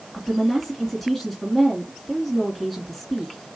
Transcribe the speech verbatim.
Of the monastic institutions for men, there is no occasion to speak.